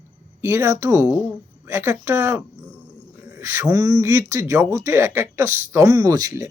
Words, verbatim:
এরা তো এক একটা সঙ্গীত জগতের এক একটা স্তম্ভ ছিলেন।